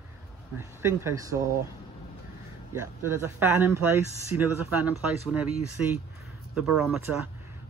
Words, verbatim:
I think I saw, yeah, so there's a fan in place. You know, there's a fan in place whenever you see the barometer.